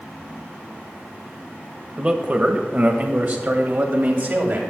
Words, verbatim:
The boat quivered, and we're starting to let the mainsail down.